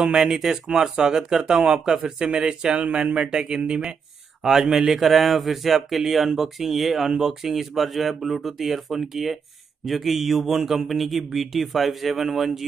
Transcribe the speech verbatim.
तो मैं नीतीश कुमार स्वागत करता हूं आपका फिर से मेरे इस channel man made take Hindi में। आज मैं लेकर आया हूं फिर से आपके लिए अनबॉक्सिंग। ये अनबॉक्सिंग इस बार जो है ब्लूटूथ ईयरफोन की है, जो कि यूबोन कंपनी की B T five seven one zero